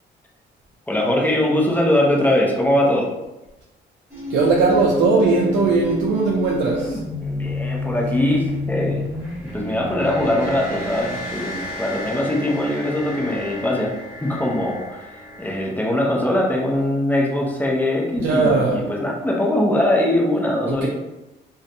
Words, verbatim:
Hola Jorge, un gusto saludarte otra vez. ¿Cómo va todo? ¿Qué onda, Carlos? ¿Todo bien? ¿Todo bien? ¿Y tú cómo te encuentras? Bien, por aquí, eh, pues me voy a poner a jugar un rato, ¿sabes? Eh, Cuando tengo así tiempo libre, eso es lo que me dedico a hacer. Como eh, tengo una consola, tengo un Xbox Series X y, y Ya. pues nada, me pongo a jugar ahí una, dos ¿Y horas. qué?